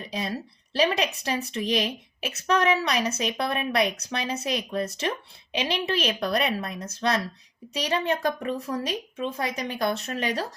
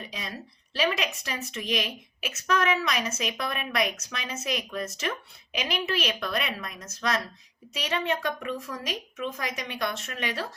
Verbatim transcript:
n, limit x tends to a, x power n minus a power n by x minus a equals to n into a power n minus one. ఈ theorem యొక్క proof ఉంది. Proof అయితే మీకు అవసరం లేదు.